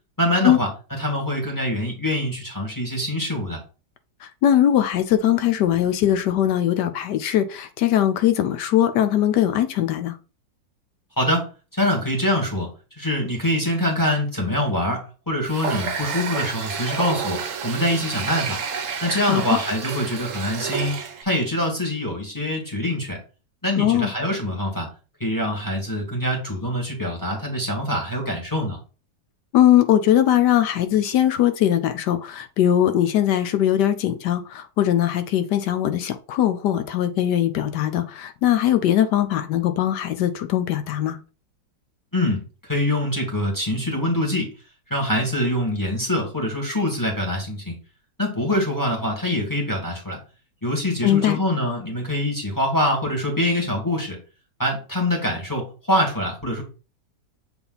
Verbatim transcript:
慢慢的嗯，话，那他们会更加愿意愿意去尝试一些新事物的。那如果孩子刚开始玩游戏的时候呢，有点儿排斥，家长可以怎么说，让他们更有安全感呢？好的，家长可以这样说，就是你可以先看看怎么样玩儿，或者说你不舒服的时候随时告诉我，我们再一起想办法。那这样的话，好的，孩子会觉得很安心，他也知道自己有一些决定权。那你觉得哦，还有什么方法可以让孩子更加主动的去表达他的想法还有感受呢？嗯，我觉得吧，让孩子先说自己的感受，比如你现在是不是有点儿紧张，或者呢，还可以分享我的小困惑，他会更愿意表达的。那还有别的方法能够帮孩子主动表达吗？嗯，可以用这个情绪的温度计，让孩子用颜色或者说数字来表达心情。那不会说话的话，他也可以表达出来。游戏结束之明白。后呢，你们可以一起画画，或者说编一个小故事，把他们的感受画出来，或者说